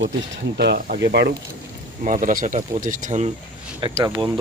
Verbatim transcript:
প্রতিষ্ঠানটা আগে বাড়ুক, মাদ্রাসাটা প্রতিষ্ঠান একটা বন্ধ